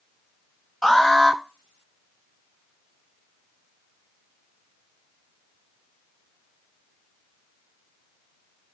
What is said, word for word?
(no speech)